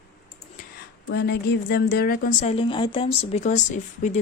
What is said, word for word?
We're gonna give them the reconciling items, because if we did